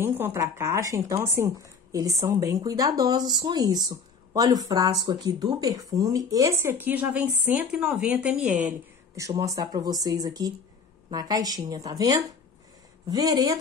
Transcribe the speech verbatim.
contra a caixa, então assim, eles são bem cuidadosos com isso. Olha o frasco aqui do perfume, esse aqui já vem cento e noventa mililitros. Deixa eu mostrar pra vocês aqui na caixinha, tá vendo? Vereda